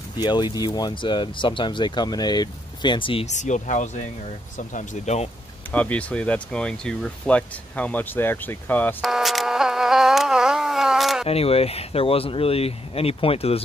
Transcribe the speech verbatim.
the L E D ones. Uh, sometimes they come in a fancy sealed housing, or sometimes they don't. Obviously that's going to reflect how much they actually cost. Anyway, there wasn't really any point to this